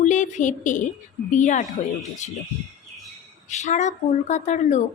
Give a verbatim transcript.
ফুলে ফেঁপে বিরাট হয়ে উঠেছিল। সারা কলকাতার লোক